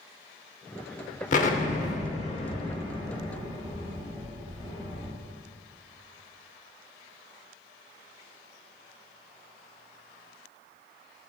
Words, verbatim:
(no speech)